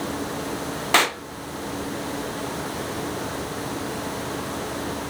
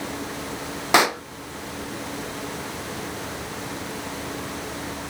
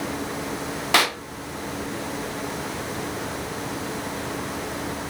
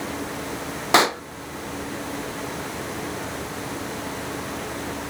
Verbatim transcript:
(no speech)